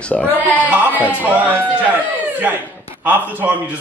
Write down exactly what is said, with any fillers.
So, half the time, Jay, Jay, half the time you just